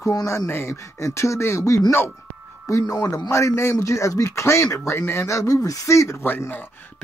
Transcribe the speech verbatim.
calling our name. Until then, we know. We know in the mighty name of Jesus as we claim it right now and as we receive it right now.